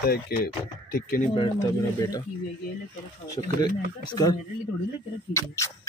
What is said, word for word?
कहता है कि टिक के नहीं बैठता मेरा बेटा। शुक्र इसका